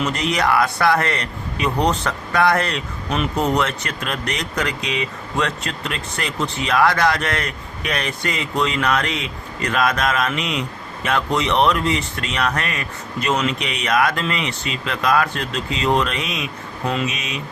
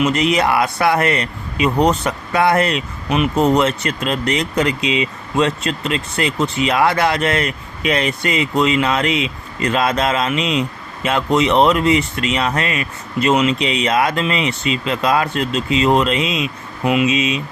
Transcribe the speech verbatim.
मुझे ये आशा है कि हो सकता है उनको वह चित्र देख करके वह चित्र से कुछ याद आ जाए कि ऐसे कोई नारी राधा रानी या कोई और भी स्त्रियां हैं जो उनके याद में इसी प्रकार से दुखी हो रही होंगी।